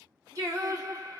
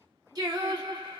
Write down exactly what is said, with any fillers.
You